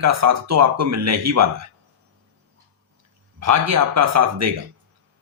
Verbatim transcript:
का साथ तो आपको मिलने ही वाला है। भाग्य आपका साथ देगा।